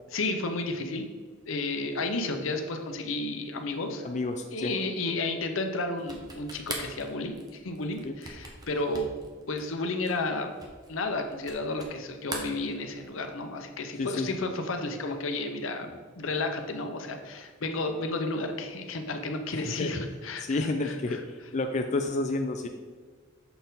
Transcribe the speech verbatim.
Sí, fue muy difícil. Eh, a inicio, ya después conseguí amigos Amigos, y, sí. y- e intentó entrar un, un chico que hacía bullying, bullying, Sí. pero pues su bullying era nada considerado lo que so- yo viví en ese lugar, ¿no? Así que sí Sí, fue, sí sí. fue, fue fácil, así como que, oye, mira, relájate, ¿no? O sea, vengo, vengo de un lugar que, que- al que no quieres ir. Sí, en el que lo que tú estás haciendo, sí.